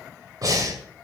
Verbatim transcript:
(no speech)